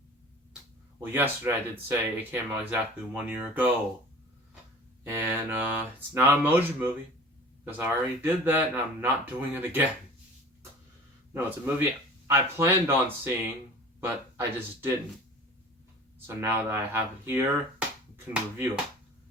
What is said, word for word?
Well, yesterday I did say it came out exactly one year ago. And uh, it's not an emoji movie, because I already did that and I'm not doing it again. No, it's a movie I planned on seeing, but I just didn't. So now that I have it here, I can review it.